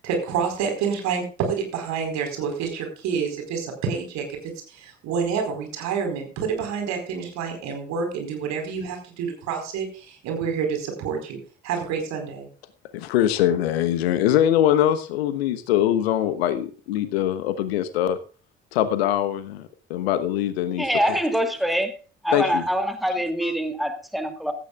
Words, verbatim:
to cross that finish line, put it behind there. So if it's your kids, if it's a paycheck, if it's whatever, retirement, put it behind that finish line and work and do whatever you have to do to cross it. And we're here to support you. Have a great Sunday. I appreciate that, Adrian. Is there anyone else who needs to, who's on, like, need to, up against the top of the hour and about to leave? That needs yeah, to I can go straight. I wanna, I wanna have a meeting at ten o'clock.